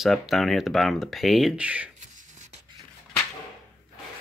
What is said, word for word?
Up down here at the bottom of the page.